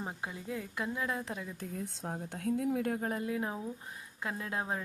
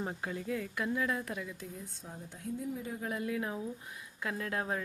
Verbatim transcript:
ಮಕ್ಕಳಿಗೆ ಕನ್ನಡ ತರಗತಿಗೆ ಸ್ವಾಗತ. ಹಿಂದಿನ ವಿಡಿಯೋಗಳಲ್ಲಿ ನಾವು ಕನ್ನಡ ವರ್ಣ